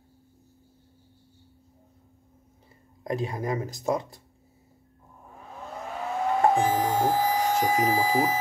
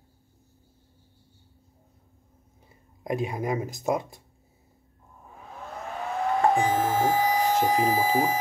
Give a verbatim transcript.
ادي هنعمل ستارت. شايفين الموتور